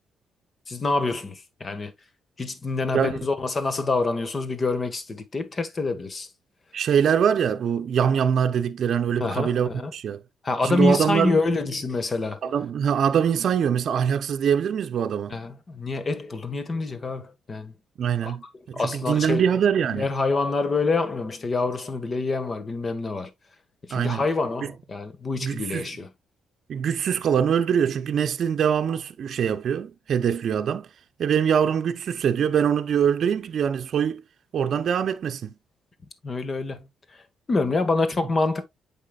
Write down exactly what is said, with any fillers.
Siz ne yapıyorsunuz? Yani hiç dinden haberiniz Yani olmasa nasıl davranıyorsunuz bir görmek istedik deyip test edebilirsin. şeyler var ya, bu yamyamlar dedikleri, hani öyle bir Aha, kabile aha. varmış ya. Ha, Şimdi adam o insan adamlar, yiyor öyle düşün mesela. adam, ha, adam insan yiyor. Mesela ahlaksız diyebilir miyiz bu adama? Ha, niye et buldum yedim diyecek abi. Yani Aynen. E Çünkü aslında dinden bir şey haber yani. diğer hayvanlar böyle yapmıyor işte yavrusunu bile yiyen var bilmem ne var. E çünkü Aynen. hayvan Güç- o. Yani bu içgüdüyle Güçsüz yaşıyor. güçsüz kalanı öldürüyor. Çünkü neslin devamını s- şey yapıyor, hedefliyor adam. E benim yavrum güçsüzse diyor, ben onu diyor öldüreyim ki diyor, yani soy oradan devam etmesin. Öyle öyle. Bilmiyorum ya bana çok mantık